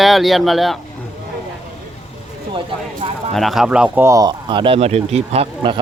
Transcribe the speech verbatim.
แล้วเรียนมาแล้วนะครับเราก็ได้มาถึงที่พักนะครับ